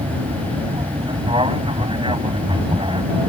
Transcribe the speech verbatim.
Suave, se pone ya por